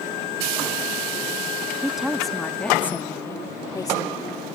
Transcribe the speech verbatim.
You tell us, Margaret, said Henry, hastily.